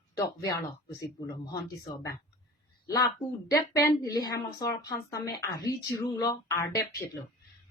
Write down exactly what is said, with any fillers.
dog velo pusipulo mohonti so bang la pu depen li hama sor pansame a richi rung lo ar dep pit lo